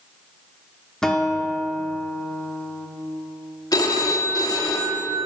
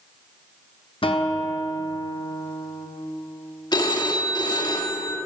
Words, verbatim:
(no speech)